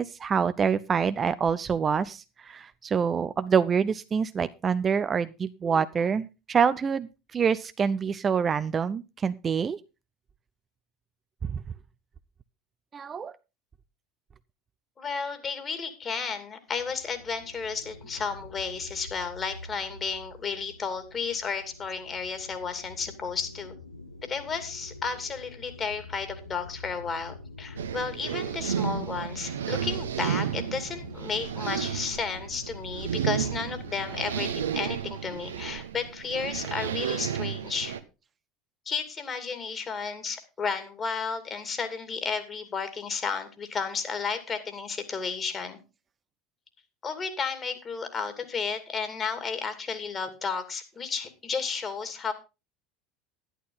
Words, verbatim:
how terrified I also was. So, of the weirdest things like thunder or deep water. Childhood fears can be so random, can't they? No? Well, they really can. I was adventurous in some ways as well, like climbing really tall trees or exploring areas I wasn't supposed to. But I was absolutely terrified of dogs for a while. Well, even the small ones. Looking back, it doesn't make much sense to me because none of them ever did anything to me. But fears are really strange. Kids' imaginations run wild, and suddenly every barking sound becomes a life threatening situation. Over time, I grew out of it, and now I actually love dogs, which just shows how